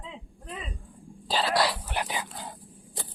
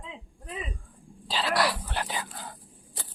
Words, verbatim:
Tiada kah? Aku lihat ya.